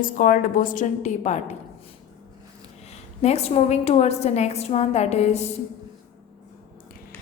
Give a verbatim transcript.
is called Boston Tea Party. Next, moving towards the next one, that is